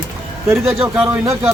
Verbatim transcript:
तरी त्याच्यावर कारवाई न कर